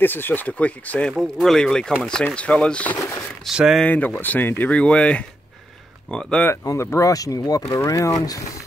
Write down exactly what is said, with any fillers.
This is just a quick example, really, really common sense, fellas. Sand, I've got sand everywhere, like that, on the brush, and you wipe it around.